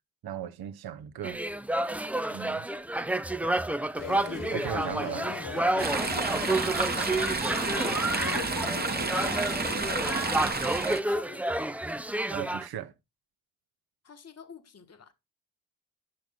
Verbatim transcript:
那我先想一个。I can't see the rest of it, but the problem to me is it sounds like sees well or approves of what he sees. God knows the truth. He sees the truth. 是。它是一个物品，对吧？